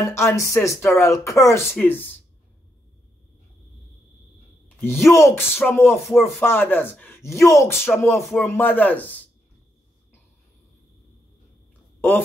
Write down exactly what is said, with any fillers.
and ancestral curses. Yokes from our forefathers, yokes from our foremothers.